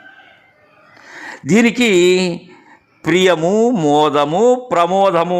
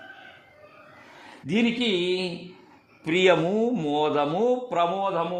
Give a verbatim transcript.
దీనికి ప్రియము, మోదము, ప్రమోదము